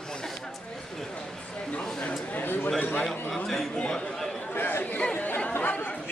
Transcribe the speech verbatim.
I'll tell you what.